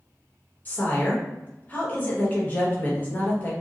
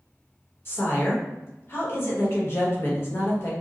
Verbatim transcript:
Sire, how is it that your judgment is not affected